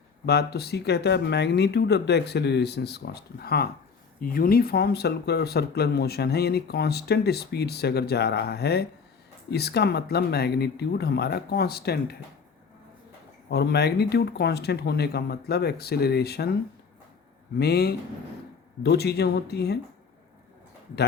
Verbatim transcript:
बात तो सी कहता है magnitude of the acceleration constant. हाँ, यूनिफॉर्म सर्कुलर सर्कुलर मोशन है, यानी कांस्टेंट स्पीड से अगर जा रहा है, इसका मतलब मैग्नीट्यूड हमारा कांस्टेंट है, और मैग्नीट्यूड कांस्टेंट होने का मतलब एक्सेलरेशन में दो चीज़ें होती हैं,